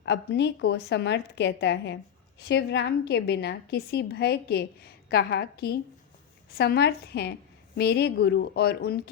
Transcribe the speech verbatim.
अपने को समर्थ कहता है। शिवराम के बिना किसी भय के कहा कि समर्थ हैं मेरे गुरु और उनके